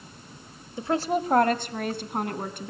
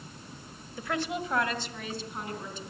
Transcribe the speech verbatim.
The principal products raised upon it were tobacco,